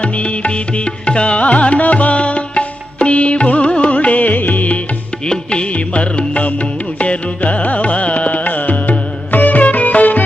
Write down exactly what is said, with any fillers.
నీ విధి కానవా నీవుండే ఇంటి మర్మము ఎరుగావా